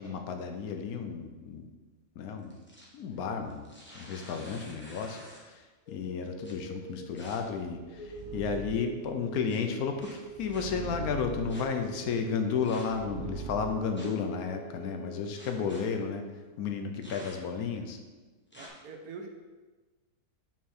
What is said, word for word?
uma padaria ali, um, né, um, um bar, um restaurante, um negócio, e era tudo junto, misturado, e, e ali um cliente falou, por que você lá, garoto, não vai ser gandula lá? Eles falavam gandula na época, né, mas hoje acho que é boleiro, né, o menino que pega as bolinhas.